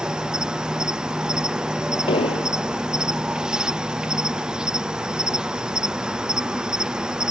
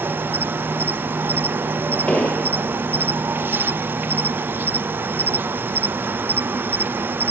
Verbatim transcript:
(no speech)